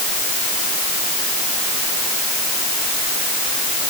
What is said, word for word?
(no speech)